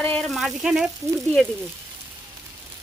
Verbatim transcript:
এর মাঝখানে পুর দিয়ে দিব।